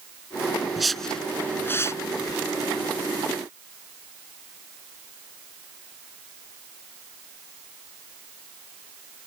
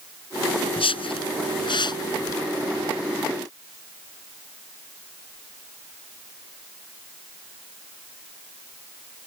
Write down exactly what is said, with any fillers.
(no speech)